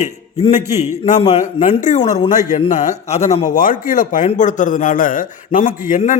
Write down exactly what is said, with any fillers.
இன்னைக்கு நாம் நன்றி உணர்வுனா என்ன, அதை நம்ம வாழ்க்கையில் பயன்படுத்துறதுனால நமக்கு என்ன